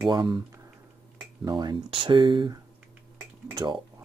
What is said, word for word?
one nine two dot